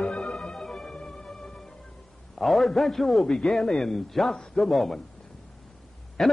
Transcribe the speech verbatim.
Our adventure will begin in just a moment.